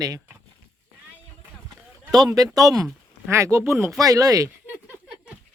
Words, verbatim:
นี่ต้มเป็นต้มหายกว่าปุ้นหมกไฟเลย